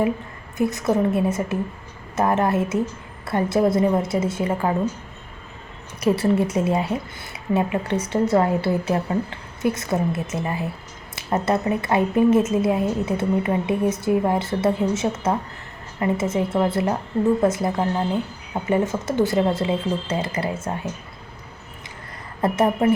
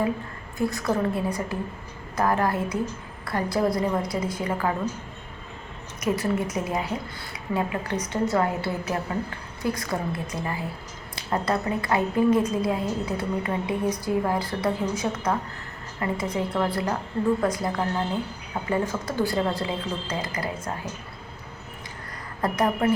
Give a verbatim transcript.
Fix करून घेण्यासाठी तार आहे ती खालच्या बाजूने वरच्या दिशेला काढून खेचून घेतलेली आहे आणि आपला क्रिस्टल जो आहे तो इथे आपण फिक्स करून घेतलेला आहे। आता आपण एक आय पिन घेतलेली आहे, इथे तुम्ही ट्वेंटी गेजची वायरसुद्धा घेऊ शकता आणि त्याचा एका बाजूला लूप असल्या कारणाने आपल्याला फक्त दुसऱ्या बाजूला एक लूप तयार करायचा आहे। आता आपण